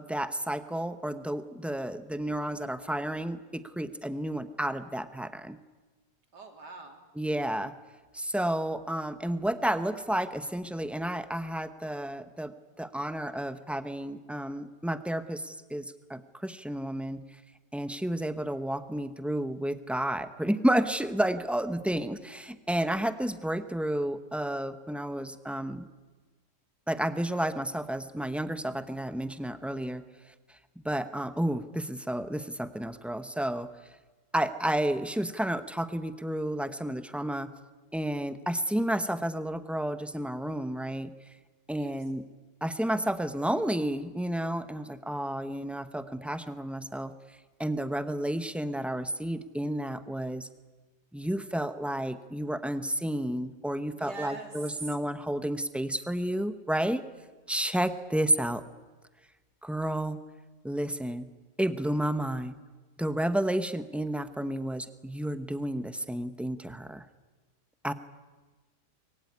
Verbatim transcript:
that cycle or the, the, the neurons that are firing, it creates a new one out of that pattern. Oh, wow. Yeah. So, um, and what that looks like essentially, and I, I had the, the, the honor of having, um, my therapist is a Christian woman, and she was able to walk me through with God pretty much like all the things. And I had this breakthrough of when I was, um, like I visualized myself as my younger self. I think I had mentioned that earlier, but, um, oh, this is so, this is something else, girl. So I, I, she was kind of talking me through like some of the trauma, and I see myself as a little girl just in my room, right? And I see myself as lonely, you know, and I was like, oh, you know, I felt compassion for myself. And the revelation that I received in that was you felt like you were unseen, or you felt like there was no Yes. one holding space for you, right? Check this out. Girl, listen, it blew my mind. The revelation in that for me was you're doing the same thing to her. At